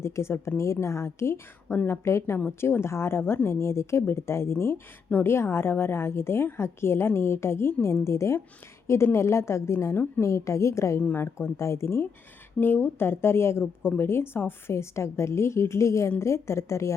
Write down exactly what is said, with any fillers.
ಅದಕ್ಕೆ ಸ್ವಲ್ಪ ನೀರನ್ನ ಹಾಕಿ ಒಂದು ಪ್ಲೇಟ್ನ ಮುಚ್ಚಿ ಒಂದು ಆರು ಅವರ್ ನೆನೆಯೋದಕ್ಕೆ ಬಿಡ್ತಾ ಇದ್ದೀನಿ. ನೋಡಿ ಆರು ಅವರ್ ಆಗಿದೆ, ಅಕ್ಕಿ ಎಲ್ಲ ನೀಟಾಗಿ ನೆಂದಿದೆ. ಇದನ್ನೆಲ್ಲ ತೆಗೆದು ನಾನು ನೀಟಾಗಿ ಗ್ರೈಂಡ್ ಮಾಡ್ಕೊತಾ ಇದ್ದೀನಿ. ನೀವು ತರ್ತರಿಯಾಗಿ ರುಬ್ಕೊಬೇಡಿ, ಸಾಫ್ಟ್ ಪೇಸ್ಟಾಗಿ ಬರಲಿ. ಇಡ್ಲಿಗೆ ಅಂದರೆ ತರ್ತರಿಯಾಗಿ